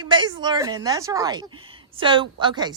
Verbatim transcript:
Based learning, that's right. So, okay,